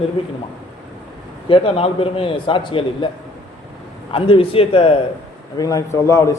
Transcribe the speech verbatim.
நிரூபிக்கணுமா கேட்டால் நாலு பேருமே சாட்சிகள் இல்லை. அந்த விஷயத்தை நபிகள் நாயகம் ஸல்லல்லாஹு அலைஹி